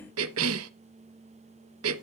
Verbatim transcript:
(no speech)